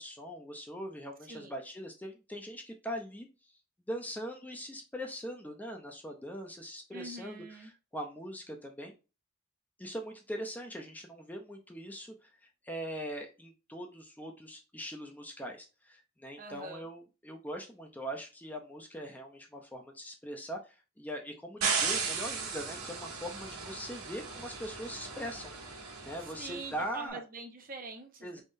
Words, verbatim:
som, você ouve realmente as Sim. batidas, tem tem gente que tá ali dançando e se expressando, né, na sua dança, se expressando Uhum. com a música também. Isso é muito interessante, a gente não vê muito isso, eh, em todos os outros estilos musicais, né, então Aham. eu eu gosto muito, eu acho que a música é realmente uma forma de se expressar, e a e como D J melhor ainda, né, que é uma forma de você ver como as pessoas se expressam, né, você Sim, de dá formas bem diferentes. Exa